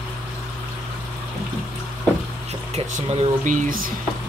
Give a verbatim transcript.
Try to catch some other O Bs.